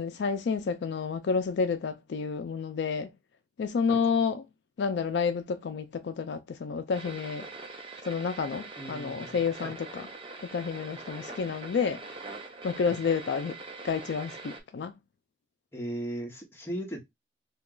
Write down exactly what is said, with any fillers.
最新作のマクロスデルタっていうもので、で、その、なんだろう、ライブとかも行ったことがあって、その歌姫、その中の、あの、声優さんとか、歌姫の人も好きなんで、マクロスデルタが一番好きかな。えー、す声優って